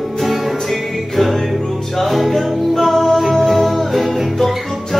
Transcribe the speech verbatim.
ที่เคยร่วมทางกันมาต้องเข้าใจ